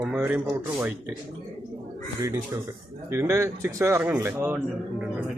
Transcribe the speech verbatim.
Pomeranian powder white breeding stock. ഇതിന്റെ chicks ഇറങ്ങണല്ലേ?